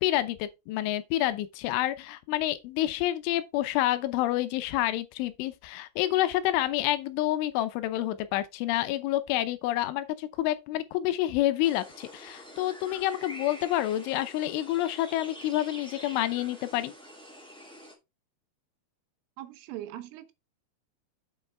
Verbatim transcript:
পীড়া দিতে মানে পীড়া দিচ্ছে। আর মানে দেশের যে পোশাক ধরো, এই যে শাড়ি থ্রি পিস, এগুলোর সাথে না আমি একদমই কমফোর্টেবল হতে পারছি না। এগুলো ক্যারি করা আমার কাছে খুব এক মানে খুব বেশি হেভি লাগছে। তো তুমি কি আমাকে বলতে পারো যে আসলে এগুলোর সাথে আমি কিভাবে নিজেকে মানিয়ে নিতে পারি? অবশ্যই আসলে